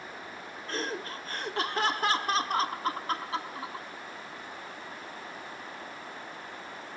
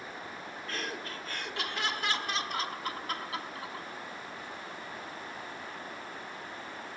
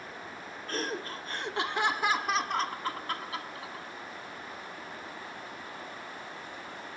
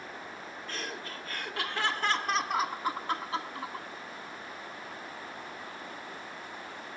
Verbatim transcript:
(no speech)